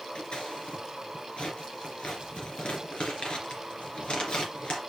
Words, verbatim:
(no speech)